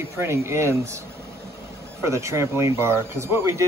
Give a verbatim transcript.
printing ends for the trampoline bar, because what we did